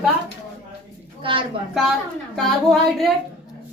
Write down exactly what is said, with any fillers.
का carbon carbohydrate